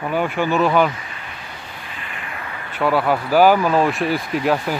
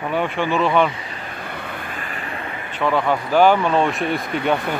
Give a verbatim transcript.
Mana o'sha Nurxon chorrahasida mana o'sha eski gaz